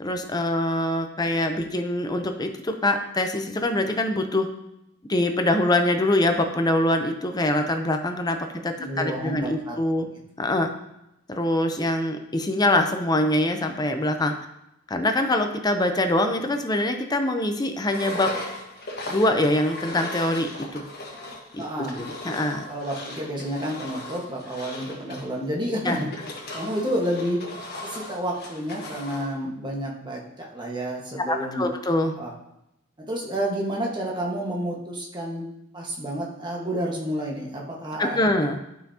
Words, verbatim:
Terus, eee, kayak bikin untuk itu tuh, Kak, tesis itu kan berarti kan butuh di pendahuluannya dulu ya, bab pendahuluan itu kayak latar belakang kenapa kita tertarik Oh, dengan bapak, itu gitu. heeh. Terus yang isinya lah semuanya ya sampai belakang. Karena kan kalau kita baca doang itu kan sebenarnya kita mengisi hanya bab dua ya yang tentang teori itu, gitu Heeh, jadi heeh. kalau bab tiga biasanya kan penutup, bab awal itu pendahuluan. Jadi Ya. kamu itu lebih sita waktunya karena banyak baca lah ya Ya, sebelum betul betul. oh, nah terus, eee, gimana cara kamu memutuskan pas banget, "Ah, gue udah harus mulai nih." Apakah Heeh.